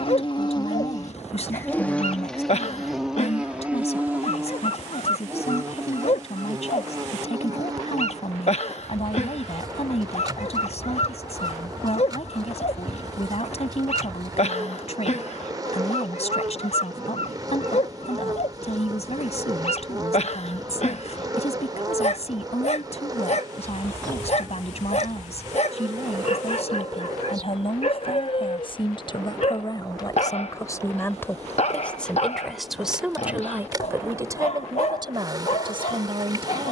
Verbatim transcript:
And I lay there unable to utter the slightest sound. Well, I can get it for you without taking the trouble of climbing the tree. The man stretched himself up and up and up till he was very soon as tall as the pine itself. It is because I see only too well that I am forced to bandage my eyes. She lay as though sleeping, and her long fair hair seemed to wrap around like some costly mantle. Tastes and interests were so much alike that we determined never to marry but to spend our entire